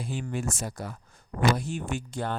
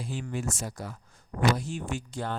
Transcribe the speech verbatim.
नहीं मिल सका, वही विज्ञान